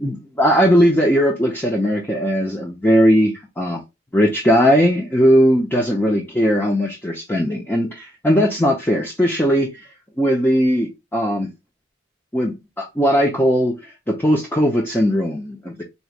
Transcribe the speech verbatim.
I I believe that Europe looks at America as a very uh, rich guy who doesn't really care how much they're spending, and and that's not fair, especially with the um, with uh, what I call the post-COVID syndrome of the